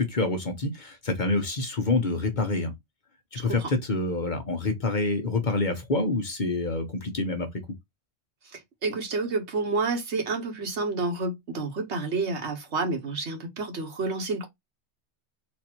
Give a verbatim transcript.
que tu as ressenti, ça permet aussi souvent de réparer, hein. Tu Je préfères comprends. peut-être, heu, voilà, en réparer reparler à froid ou c'est, heu, compliqué même après coup? Écoute, je t'avoue que pour moi, c'est un peu plus simple d'en re d'en reparler, heu, à froid, mais bon, j'ai un peu peur de relancer le